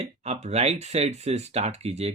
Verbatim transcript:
आप right side से start कीजिए।